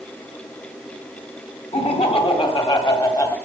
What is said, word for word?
(no speech)